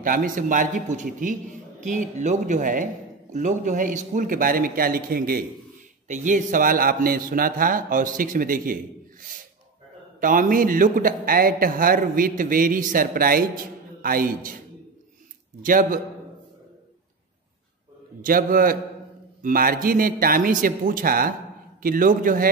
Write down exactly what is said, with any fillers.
टामी से मार्जी पूछी थी कि लोग जो है लोग जो है स्कूल के बारे में क्या लिखेंगे, तो ये सवाल आपने सुना था। और सिक्स में देखिए, Tommy looked at her with very surprise eyes. जब जब मार्जी ने टामी से पूछा कि लोग जो है